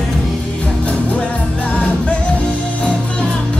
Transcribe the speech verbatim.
Well, I made my